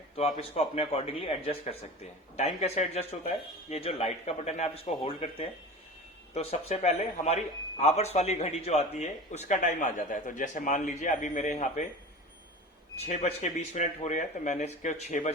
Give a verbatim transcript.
तो आप इसको अपने अकॉर्डिंगली एडजस्ट कर सकते हैं। टाइम कैसे एडजस्ट होता है, ये जो लाइट का बटन है आप इसको होल्ड करते हैं तो सबसे पहले हमारी आवर्स वाली घड़ी जो आती है उसका टाइम आ जाता है। तो जैसे मान लीजिए अभी मेरे यहाँ पे छह बज के बीस मिनट हो रहे हैं तो मैंने इसके छह बज